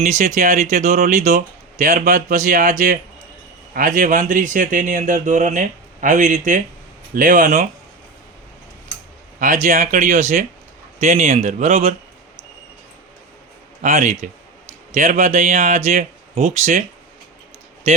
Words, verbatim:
નીચેથી આ રીતે દોરો લીધો, ત્યારબાદ પછી આ જે આ જે વાંદરી છે તેની અંદર દોરાને આવી રીતે લેવાનો, આ જે આંકડીઓ છે તેની અંદર, બરાબર, આ રીતે. ત્યારબાદ અહીંયા આ જે હૂક છે તે